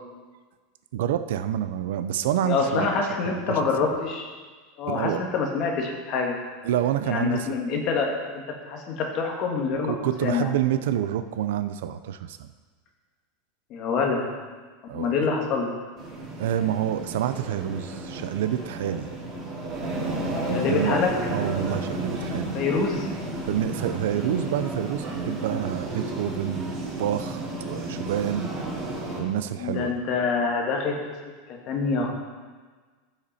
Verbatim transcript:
جربت يا عم انا ما- بس وانا عندي اصل انا حاسس ان انت ما تمنتاشر سنه. جربتش. اه حاسس ان لا انت ما سمعتش الحاجه. لا وانا كان يعني عندي س... ما- انت لا انت حاسس ان انت بتحكم من غير ما ك- تكون كنت بحب سامع. الميتال والروك وانا عندي سبعتاشر سنه. يا ولا. طب ما أو... ايه اللي حصل لك؟ آه ما هو سمعت فيروز شقلبت حالي. قلبت حالك. اه والله شقلبت حالي. فيروز. فم- ف- فيروز بعد فيروز حبيت بقى بيتهوفن باخ وشوبان والناس ده الحلوه دي. انت داخل في سكه تانية